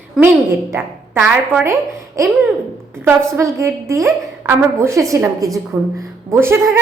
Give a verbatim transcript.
Main গেটটা। তারপরে এমনি ক্রফসেবল গেট দিয়ে আমরা বসেছিলাম কিছুক্ষণ। বসে থাকা